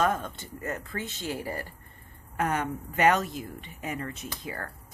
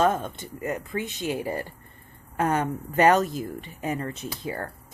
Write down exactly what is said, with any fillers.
loved, appreciated, um, valued energy here.